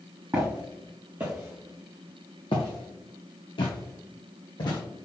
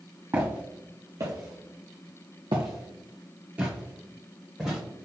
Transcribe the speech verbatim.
(no speech)